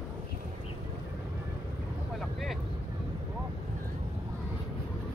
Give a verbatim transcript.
Malaki.